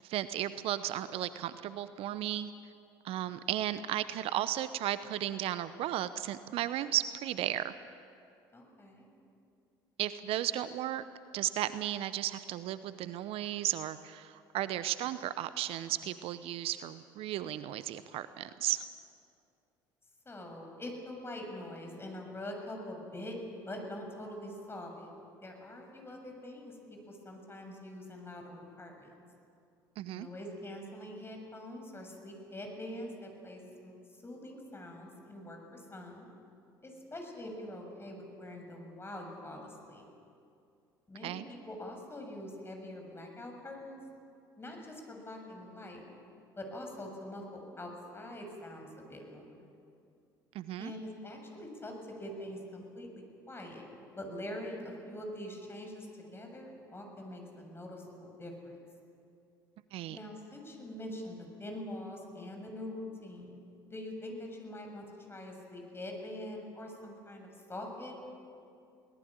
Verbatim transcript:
since earplugs aren't really comfortable for me. Um, and I could also try putting down a rug since my room's pretty bare. Okay. If those don't work, does that mean I just have to live with the noise, or are there stronger options people use for really noisy apartments? So, if the white noise and a rug help a bit but don't totally solve it, there are a few other things people sometimes use in louder apartments. Hmm. Noise canceling headphones or sleep headbands that play sm- soothing sounds can work for some, especially if you're okay with wearing them while you fall asleep. Many Okay. people also use heavier blackout curtains, not just for blocking light, but also to muffle outside sounds a bit more. Hmm. And it's actually tough to get things completely quiet, but layering a few of these changes together often makes a noticeable difference. Right. Now, since you mentioned the thin walls and the new routine, do you think that you might want to try a sleep headband or some kind of soft headphones?